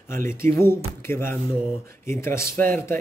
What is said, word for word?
alle tivù che vanno in trasferta.